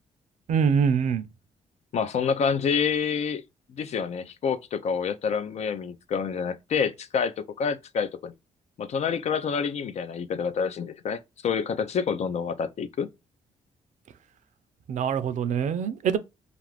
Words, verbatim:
うんうんうん。まあそんな感じですよね。飛行機とかをやたらむやみに使うんじゃなくて、近いとこから近いとこに。まあ隣から隣にみたいな言い方が正しいんですかね。そういう形でこうどんどん渡っていく。なるほどね。え、で、